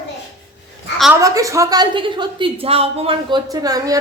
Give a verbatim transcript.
আমাকে সকাল থেকে সত্যি যা অপমান করছে না, আমি